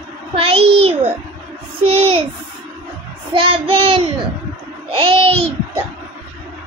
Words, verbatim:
five, six, seven, eight,